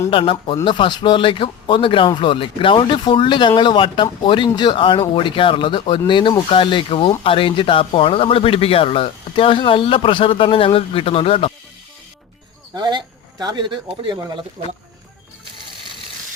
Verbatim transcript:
രണ്ടെണ്ണം, ഒന്ന് ഫസ്റ്റ് ഫ്ലോറിലേക്കും ഒന്ന് ഗ്രൗണ്ട് ഫ്ലോറിലേക്കും. ഗ്രൗണ്ടിൽ ഫുള്ള് ഞങ്ങൾ വട്ടം ഒരിഞ്ച് ആണ് ഓടിക്കാറുള്ളത്. ഒന്നിന് മുക്കാലിലേക്ക് പോവും. അരയിഞ്ച് ടാപ്പുമാണ് നമ്മൾ പിടിപ്പിക്കാറുള്ളത്. അത്യാവശ്യം നല്ല പ്രഷറിൽ തന്നെ ഞങ്ങൾക്ക് കിട്ടുന്നുണ്ട് കേട്ടോ. അങ്ങനെ ചാർജ് ചെയ്തിട്ട് ഓപ്പൺ ചെയ്യാൻ വെള്ളം വെള്ളം